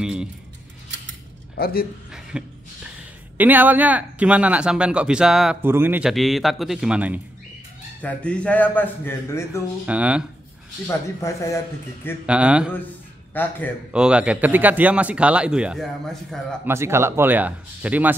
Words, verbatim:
Nih. Arjit. Ini awalnya gimana nak sampean kok bisa burung ini jadi takut itu gimana ini? Jadi saya pas gendel itu tiba-tiba uh -huh. saya digigit uh -huh. terus kaget. Oh kaget. Ketika nah. dia masih galak itu ya? Ya masih galak. Masih galak pol ya. Jadi masih